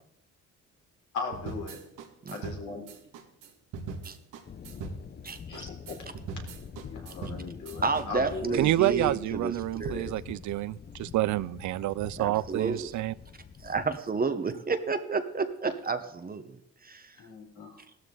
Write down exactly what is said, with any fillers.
I'll do it. I just want. I'll definitely. Can you let Yazoo run the room, please, like he's doing? Just let him handle this Absolutely. all, please, Saint. Absolutely. Absolutely.